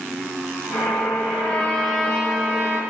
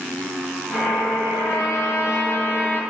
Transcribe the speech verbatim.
(no speech)